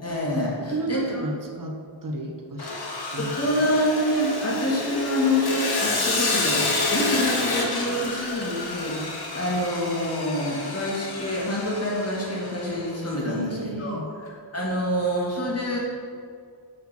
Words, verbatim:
ええ、で、でも、その時は使ったりとかし大人ますか？に私はあの、ちょっと会社勤めで、日勤をするに、あの、外資系半導体の外資系の会社に勤めたんですけど、あの、それで